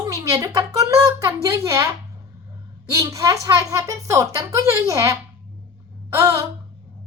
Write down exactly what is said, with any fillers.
มีเมียด้วยกันก็เลิกกันเยอะแยะหญิงแท้ชายแท้เป็นโสดกันก็เยอะแยะเออ